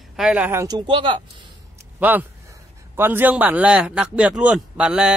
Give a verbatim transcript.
hay là hàng Trung Quốc ạ. Vâng, còn riêng bản lề đặc biệt luôn, bản lề